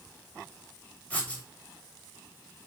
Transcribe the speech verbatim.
(no speech)